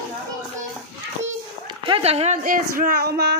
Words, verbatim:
Hết rồi hết Ezra Oma.